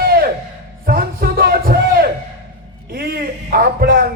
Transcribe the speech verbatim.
સાંસદો છે ઈ આપણા